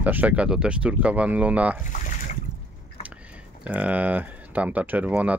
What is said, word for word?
Ta szeka to też córka Van Loona. E, tamta czerwona